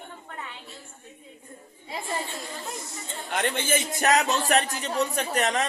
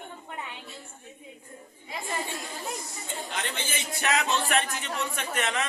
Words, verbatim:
अरे भैया इच्छा है, बहुत सारी चीजें बोल सकते हैं ना।